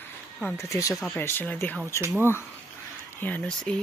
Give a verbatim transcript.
अन्त त्यो चाहिँ तपाईहरुलाई देखाउँछु म यहाँ हेर्नुस्